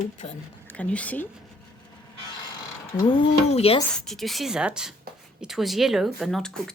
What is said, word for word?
open. Can you see? Oh, yes. Did you see that? It was yellow, but not cooked.